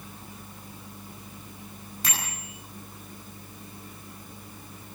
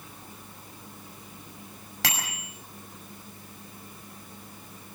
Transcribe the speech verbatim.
(no speech)